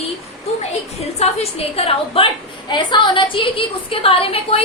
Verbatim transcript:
तुम एक हिल्सा फिश लेकर आओ, बट ऐसा होना चाहिए कि उसके बारे में कोई